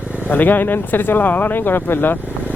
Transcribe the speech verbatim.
അല്ലെങ്കിൽ അതിനനുസരിച്ചുള്ള ആളാണെങ്കിൽ കുഴപ്പമില്ല.